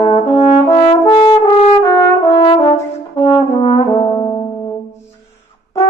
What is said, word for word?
(no speech)